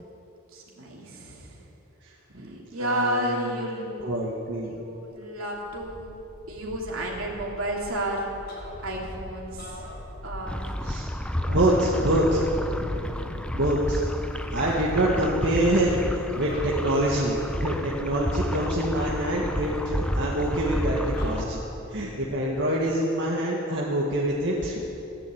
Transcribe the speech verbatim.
It's nice. Yeah, you Oh, I agree. love to use Android mobiles or iPhones or Both, both, both. I did not compare with technology. If technology comes in my hand, it, I'm okay with that technology. If Android is in my hand, I'm okay with it.